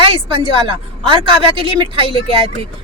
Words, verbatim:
Sponge वाला और काव्या के लिए मिठाई लेके आए थे।